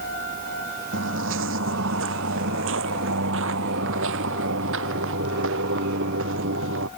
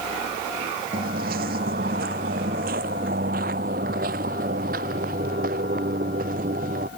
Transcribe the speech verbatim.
(no speech)